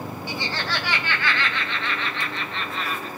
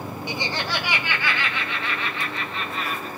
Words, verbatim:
(no speech)